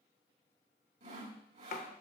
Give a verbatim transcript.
(no speech)